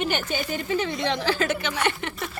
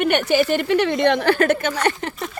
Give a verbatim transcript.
ചെരുപ്പിന്റെ video ആണ് എടുക്കുന്നത്.